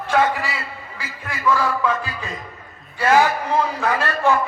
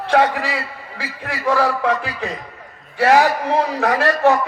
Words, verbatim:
চাকরি বিক্রি করার পার্টিকে এক মন ধানে